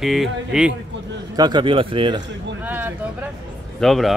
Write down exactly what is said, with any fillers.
I, i? Kakva bila srijeda? A, dobra. Dobra.